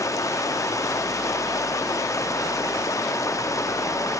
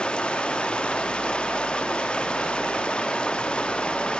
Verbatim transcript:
(no speech)